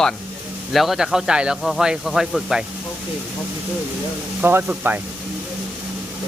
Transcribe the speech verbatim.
ก่อนแล้วก็จะเข้าใจแล้วค่อยๆค่อยๆฝึกไปค่อยๆฝึกไป